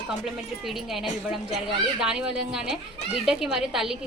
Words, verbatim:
Complementary feeding అయినా ఇవ్వడం జరగాలి. దాని వల్లనే బిడ్డకి మరియు తల్లికి